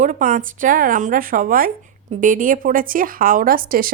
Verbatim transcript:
ভোর পাঁচটা আর আমরা সবাই বেরিয়ে পড়েছি হাওড়া স্টেশন।